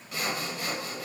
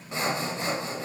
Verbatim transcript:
(no speech)